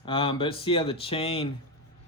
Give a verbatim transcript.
Um, but see how the chain